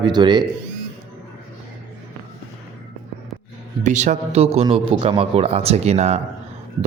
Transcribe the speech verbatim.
ভিতরে বিষাক্ত কোনো পোকামাকড় আছে কিনা,